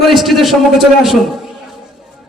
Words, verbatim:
স্টেজের সম্মুখে চলে আসুন।